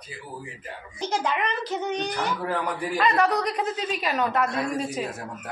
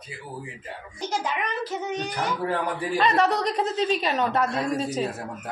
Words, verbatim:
দাদুকে খেতে দিবি কেন? দাদি দিচ্ছে।